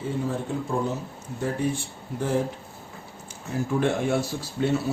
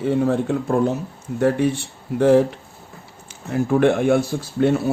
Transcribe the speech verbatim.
a numerical problem, that is that and today I also explain